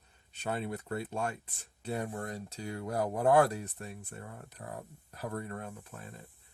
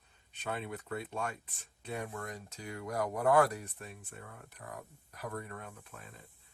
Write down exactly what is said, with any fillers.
shining with great lights. Again, we're into, well, what are these things? They're out, they're out hovering around the planet.